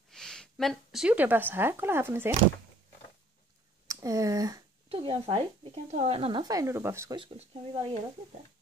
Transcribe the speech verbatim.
Men så gjorde jag bara så här. Kolla här får ni se. Eh, tog jag en färg. Vi kan ta en annan färg nu då bara för skojs skull. Så kan vi variera lite.